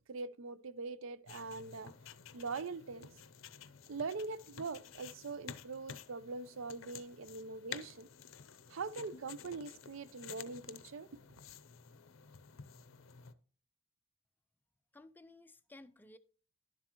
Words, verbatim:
create motivated and uh, loyal teams. Learning at work also improves problem solving and innovation. How can companies create a learning culture? Companies can create